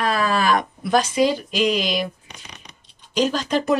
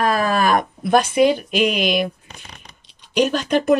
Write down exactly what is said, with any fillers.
va a ser, eh, él va a estar por